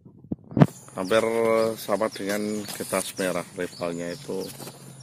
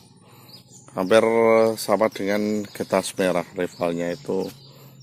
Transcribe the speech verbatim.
hampir sama dengan getas merah, rivalnya itu